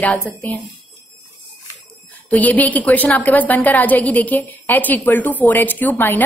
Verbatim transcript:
डाल सकते हैं। तो ये भी एक इक्वेशन आपके पास बनकर आ जाएगी। देखिए h equal to four H cube minus